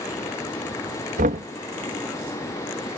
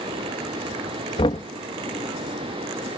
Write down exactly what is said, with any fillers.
(no speech)